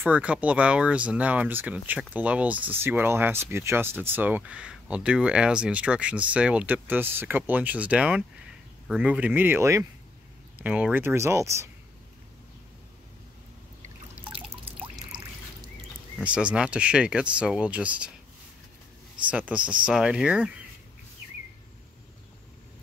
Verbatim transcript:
for a couple of hours, and now I'm just going to check the levels to see what all has to be adjusted. So I'll do as the instructions say. We'll dip this a couple inches down, remove it immediately, and we'll read the results. It says not to shake it, so we'll just set this aside here.